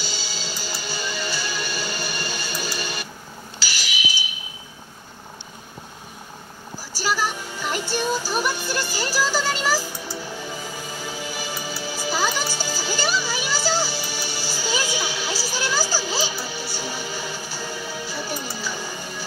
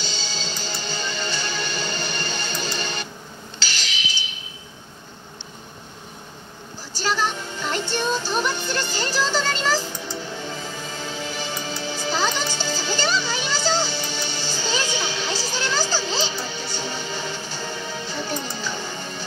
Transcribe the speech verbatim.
ちらが害虫を討伐する戦場となります。スタート地点、それでは参りましょう。ステージが開始されましたね。